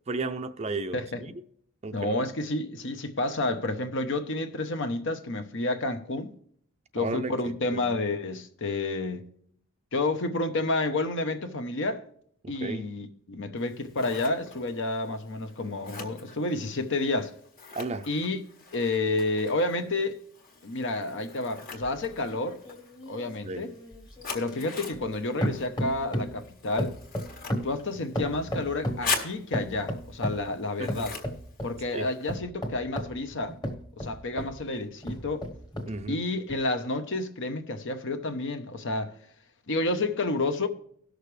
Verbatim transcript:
fría en una playa. Yo, sí, No, es que increíble. sí, sí, sí pasa. Por ejemplo, yo tiene tres semanitas que me fui a Cancún. Yo fui Órale, por un qué, qué tema de, rico. este, yo fui por un tema, igual un evento familiar Ok, y, y me tuve que ir para allá. Estuve allá más o menos como, estuve diecisiete días. hala. Y eh, obviamente, mira, ahí te va. O sea, hace calor, obviamente, Sí. pero fíjate que cuando yo regresé acá a la capital, yo hasta sentía más calor aquí que allá, o sea, la, la verdad, porque Sí. allá siento que hay más brisa, o sea, pega más el airecito, Ujú. y en las noches, créeme que hacía frío también, o sea, digo, yo soy caluroso,